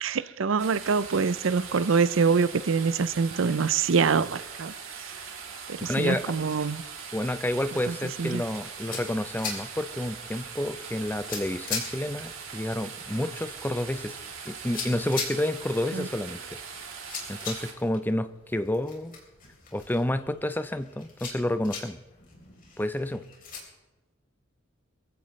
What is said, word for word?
Lo más marcado pueden ser los cordobeses, obvio que tienen ese acento demasiado marcado. Pero Bueno, si no es ya, como bueno, acá igual puede bastante ser que similar. lo, lo reconocemos más porque hubo un tiempo que en la televisión chilena llegaron muchos cordobeses y, y- y no sé por qué traen cordobeses Mm. solamente. Entonces como que nos quedó o estuvimos más expuestos a ese acento, entonces lo reconocemos. Puede ser eso.